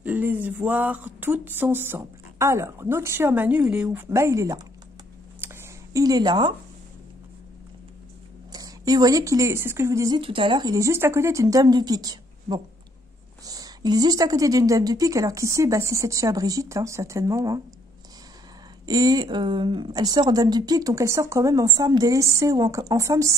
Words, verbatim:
les voir toutes ensemble. Alors, notre cher Manu, il est où? Bah, il est là. Il est là. Et vous voyez qu'il est, c'est ce que je vous disais tout à l'heure, il est juste à côté d'une dame de pique. Bon. Il est juste à côté d'une dame de pique, alors qui sait, bah, c'est cette chère Brigitte, hein, certainement. Hein. Et euh, elle sort en dame de pique, donc elle sort quand même en femme délaissée ou en, en femme